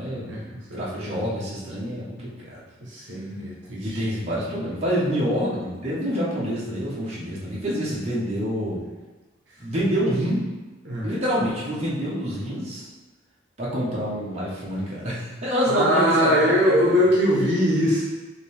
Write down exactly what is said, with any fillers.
Grave joga, esses trem é complicado. Sim, é E triste. tem vários problemas. Falando em órgão, teve um japonês também, ou foi um chinês também, que fez isso, vendeu, vendeu um rim, Hum. literalmente, não vendeu os rins pra comprar um iPhone, cara. É umas Ah, eu, eu meio que vi isso.